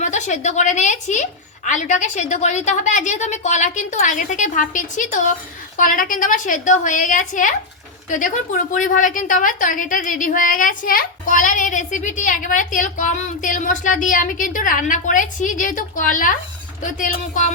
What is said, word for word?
মতো সেদ্ধ করে নিয়েছি। আলুটাকে সেদ্ধ করে নিতে হবে। আর যেহেতু আমি কলা কিন্তু আগে থেকে ভাপিয়েছি, তো কলাটা কিন্তু আমার সেদ্ধ হয়ে গেছে। তো দেখুন পুরোপুরিভাবে কিন্তু আমার তরকারিটা রেডি হয়ে গেছে। কলার এই রেসিপিটি একেবারে তেল কম তেল মশলা দিয়ে আমি কিন্তু রান্না করেছি, যেহেতু কলা তো তেল কম